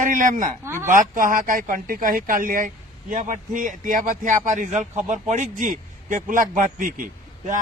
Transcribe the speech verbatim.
ना बात कहा कई कंटी कही काढ़ लिया या પછી ત્યાં પછી આપા રિઝલ્ટ ખબર પડી જ જી કે કુલાક ભાત પી કી